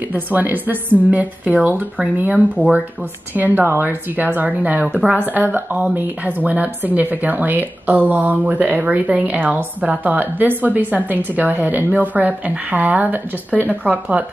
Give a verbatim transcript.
This one is the Smithfield Premium Pork. It was ten dollars. You guys already know. The price of all meat has went up significantly along with everything else, but I thought this would be something to go ahead and meal prep and have. Just put it in the crock pot,